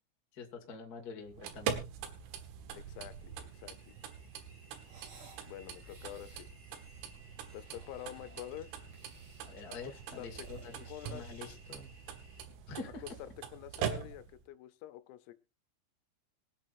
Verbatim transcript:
Si estás con la mayoría cantando. Exactly, exactly. Bueno, me toca ahora sí. ¿Estás preparado, my brother? A ver, a ver, listo, listo, listo. Acostarte con la celebridad que te gusta o conseguir